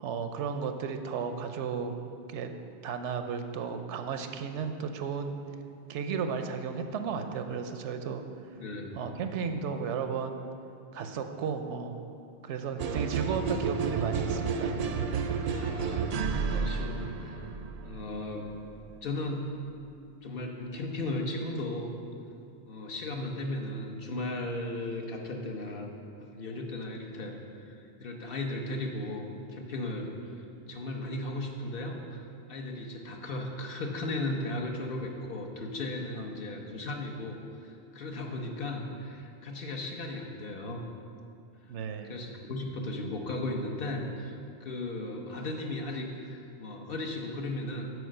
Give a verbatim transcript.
어, 그런 것들이 더 가족의 단합을 또 강화시키는 또 좋은 계기로 많이 작용했던 것 같아요. 그래서 저희도 어, 네. 캠핑도 뭐 여러 번 갔었고, 뭐, 그래서 굉장히 즐거웠던 기억들이 많이 있습니다. 그러시구나. 어, 저는 정말 캠핑을 지금도 어, 시간만 되면은 주말 같은 때나 연휴 때나 이럴 때 이럴 때 아이들 데리고 캠핑을 정말 많이 가고 싶은데요. 아이들이 이제 다 커, 크- 큰 애는 대학을 졸업했고 둘째는 이제 고삼이고 그러다 보니까 같이 갈 시간이 안 돼요. 네. 그래서 가고 싶어도 지금 못 가고 있는데 그 아드님이 아직 뭐 어리시고 그러면은